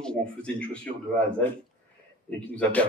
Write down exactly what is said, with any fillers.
où on faisait une chaussure de A à Z et qui nous a permis